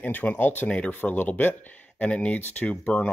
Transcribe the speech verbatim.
into an alternator for a little bit, and it needs to burn